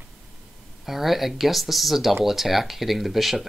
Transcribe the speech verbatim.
Alright, I guess this is a double attack, hitting the bishop